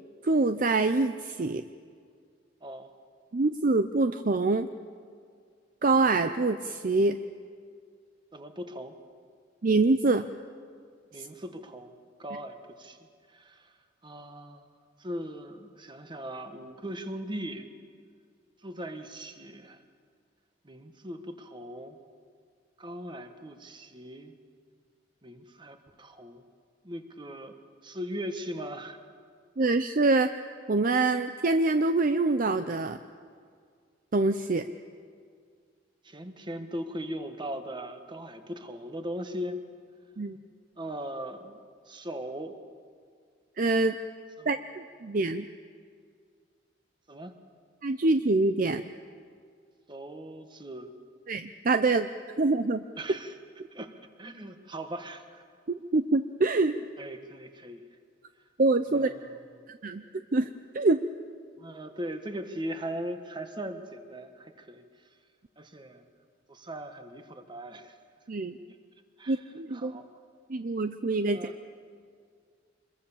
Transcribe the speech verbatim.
住在一起。哦，名字不同，高矮不齐。怎么不同？名字名字不同，高矮不齐。啊、这想想啊，五个兄弟住在一起，名字不同，高矮不齐，名字还不同。那个是乐器吗？这是我们天天都会用到的东西。天天都会用到的高矮不同的东西。嗯，呃，手呃，再是具体一点，什么？再具体一点。手指？对，答对了。好吧，可以可以可以。给我出个呃，对，这个题还还算简单，还可以，而且不算很离谱的答案。对，你好，再给我出一个简。